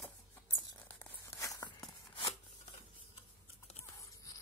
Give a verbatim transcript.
(no speech)